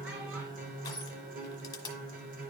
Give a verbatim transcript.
(no speech)